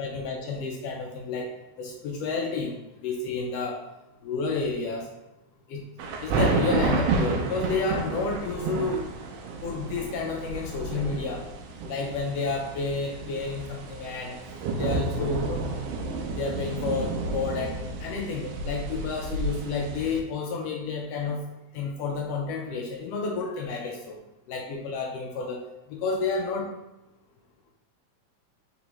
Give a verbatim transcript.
When you mention these kind of things like the spirituality we see in the rural areas, it is the real anecdote because they are not used to put this kind of thing in social media. Like when they are pay, paying something and they are so they are paying for God and anything. Like people are so used to like they also make that kind of thing for the content creation. You know the good thing I guess so. Like people are doing for the because they are not